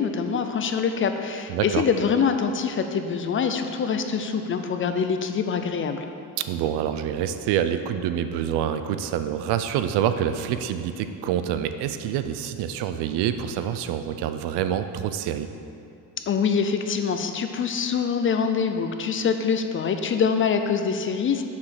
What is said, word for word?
notamment à franchir le cap. Essaie D'accord. d'être vraiment attentif à tes besoins et surtout reste souple hein, pour garder l'équilibre agréable. Bon, alors je vais rester à l'écoute de mes besoins. Écoute, ça me rassure de savoir que la flexibilité compte, mais est-ce qu'il y a des signes à surveiller pour savoir si on regarde vraiment trop de séries? Oui, effectivement, si tu pousses souvent des rendez-vous, que tu sautes le sport et que tu dors mal à cause des séries,